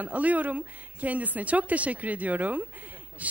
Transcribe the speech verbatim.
alıyorum. Kendisine çok teşekkür ediyorum.